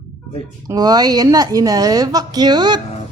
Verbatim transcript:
Rồi, yun na, ina, fuck cute.